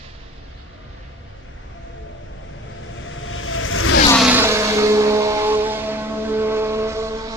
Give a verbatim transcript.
(no speech)